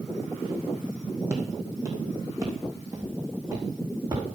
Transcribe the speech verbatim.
(no speech)